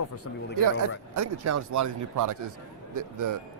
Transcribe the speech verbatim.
for some people to get yeah, over I th it. I think the challenge with a lot of these new products is the, the